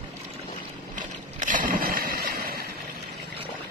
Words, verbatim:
(no speech)